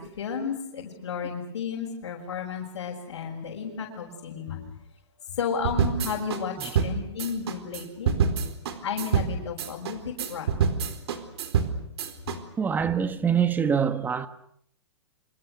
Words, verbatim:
films, exploring themes, performances, and the impact of cinema. So, um, have you watched anything good lately? I'm in a bit of a movie rut. Oh, I just finished a Park